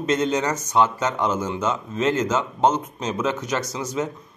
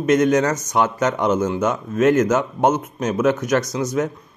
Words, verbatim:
belirlenen saatler aralığında Velya'da balık tutmaya bırakacaksınız ve